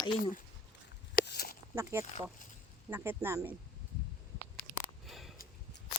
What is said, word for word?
Ayun. Nakyat ko. Nakit namin.